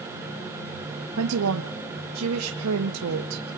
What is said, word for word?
twenty-one. Jewish poem taught.